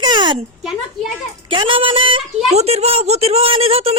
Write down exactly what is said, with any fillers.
কেন কেন কি আছে কেন মানে পুতির বউ পুতির বউ আনি যাও তুমি